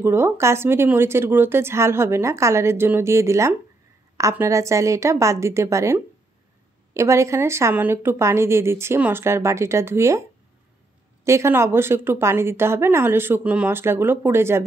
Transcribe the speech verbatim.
গুঁড়ো, কাশ্মীরি মরিচের গুঁড়োতে ঝাল হবে না, কালারের জন্য দিয়ে দিলাম, আপনারা চাইলে এটা বাদ দিতে পারেন। এবার এখানে সামান্য একটু পানি দিয়ে দিচ্ছি মশলার বাটিটা ধুয়ে। তো এখানে অবশ্যই একটু পানি দিতে হবে, না হলে শুকনো মশলাগুলো পুড়ে যাবে।